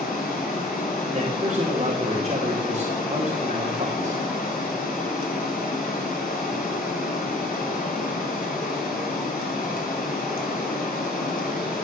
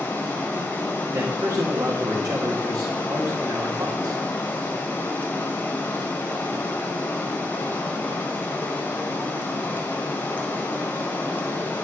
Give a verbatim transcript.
Yeah, personal love for each other is always one of my thoughts.